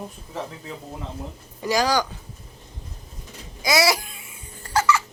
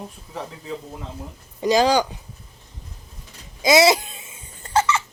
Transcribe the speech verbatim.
Suka gak mimpi buo na mo. Ano nga? Eh!